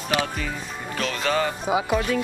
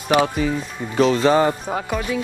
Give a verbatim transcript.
Starting, it goes up. So according